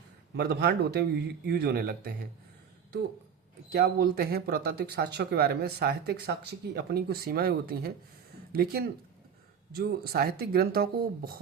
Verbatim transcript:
मर्दभांड होते हैं यूज होने लगते हैं। तो क्या बोलते हैं पुरातात्विक साक्ष्यों के बारे में, साहित्यिक साक्ष्य की अपनी कुछ सीमाएं होती हैं, लेकिन जो साहित्यिक ग्रंथों को बहुत